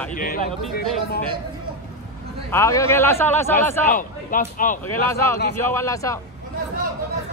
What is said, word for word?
It looks like a big place. Ah, okay, okay, last out, last out, last out. Last out. Okay, last out. Give you all one last out.